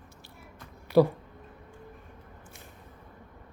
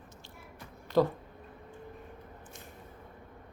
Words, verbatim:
Tuh.